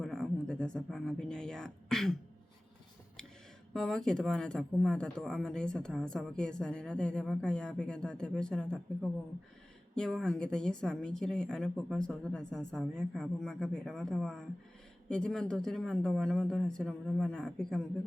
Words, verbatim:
la ahunda da sapanga binaya Mama Kitavana Takuma Tato Amadesa Savake Sanera de Vakaya Beganta de Vesara Tapiko Yevo Hangeta Yesa Mikiri Arupa Sota Savia Kabu Makapira Vatawa Yetiman Totiman Dovanamando Hasilomana Apicam